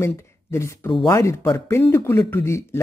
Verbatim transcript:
that is provided perpendicular to the